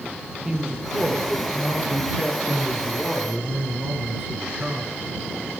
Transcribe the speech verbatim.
He was, of course, not in kept under the law of many moments of the time.